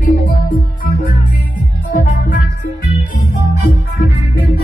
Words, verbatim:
(no speech)